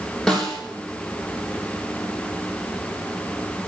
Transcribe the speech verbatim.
(no speech)